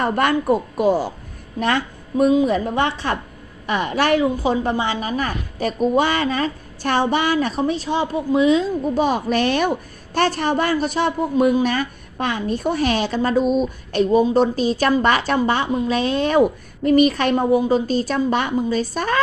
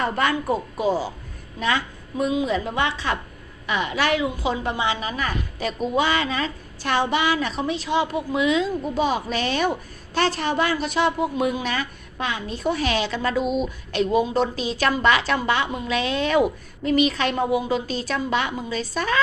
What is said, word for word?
ชาวบ้านกกอกนะมึงเหมือนแบบว่าขับไล่ลุงพลประมาณนั้นน่ะแต่กูว่านะชาวบ้านน่ะเขาไม่ชอบพวกมึงกูบอกแล้วถ้าชาวบ้านเขาชอบพวกมึงนะป่านนี้เขาแห่กันมาดูไอ้วงดนตรีจำบะจำบะมึงแล้วไม่มีใครมาวงดนตรีจำบะมึงเลยซะ